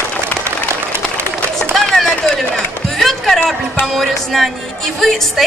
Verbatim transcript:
Светлана Анатольевна, плывет корабль по морю знаний, и вы стоите